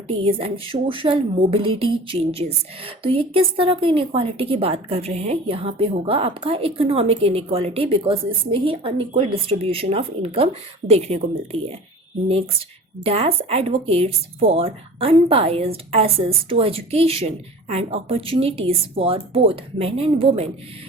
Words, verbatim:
And social mobility changes. तो ये किस तरह की इनइक्वालिटी की बात कर रहे हैं, यहाँ पे होगा आपका इकोनॉमिक इनइक्वालिटी, बिकॉज इसमें ही अनइक्वल डिस्ट्रीब्यूशन ऑफ इनकम देखने को मिलती है। Next, Dash advocates for unbiased access to education and opportunities for both men and women.